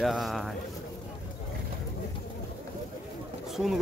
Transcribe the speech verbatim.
야, 손으로